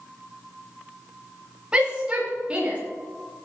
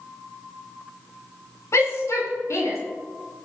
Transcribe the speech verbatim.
Mister Penis!